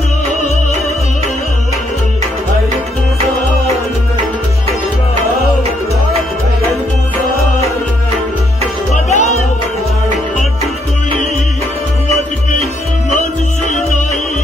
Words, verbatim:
(no speech)